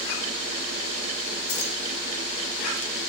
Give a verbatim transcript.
(no speech)